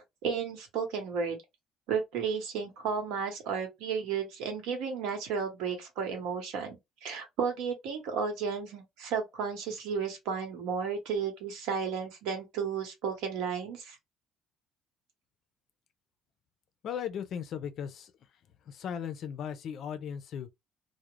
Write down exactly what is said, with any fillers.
in spoken word, replacing commas or periods and giving natural breaks for emotion. Well, do you think audience subconsciously respond more to the silence than to spoken lines? Well, I do think so because silence invites the audience to